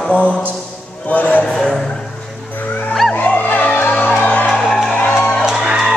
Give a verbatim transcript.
won't, whatever.